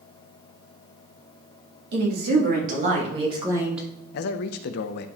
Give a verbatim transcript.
In exuberant delight, we exclaimed, as I reached the doorway,